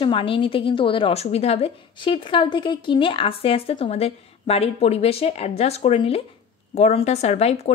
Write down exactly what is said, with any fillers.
মানিয়ে নিতে কিন্তু ওদের অসুবিধা হবে। শীতকাল থেকে কিনে আস্তে আস্তে তোমাদের বাড়ির পরিবেশে অ্যাডজাস্ট করে নিলে গরমটা সারভাইভ